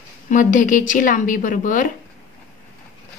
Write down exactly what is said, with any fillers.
मध्यकेची लांबी बरोबर